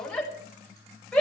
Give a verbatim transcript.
Jetzt.